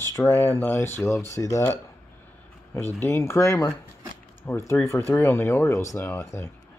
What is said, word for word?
strand, nice. You love to see that. There's a Dean Kramer. We're three for three on the Orioles now, I think.